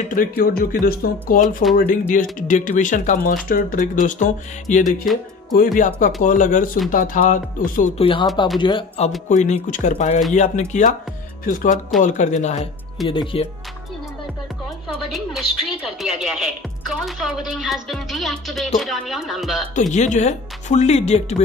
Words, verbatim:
Trick की ओर, जो कि दोस्तों कॉल फॉरवर्डिंग डीएक्टिवेशन का मास्टर ट्रिक। दोस्तों ये देखिए, कोई भी आपका कॉल अगर सुनता था उसको तो यहाँ पर आप जो है अब कोई नहीं कुछ कर पाएगा। ये आपने किया, फिर उसके बाद कॉल कर देना है। ये देखिए नंबर पर कॉल फॉरवर्डिंग निष्क्रिय कर दिया गया है। Call forwarding has been deactivated on your number. तो ये जो है फुल्ली डीएक्टिवेट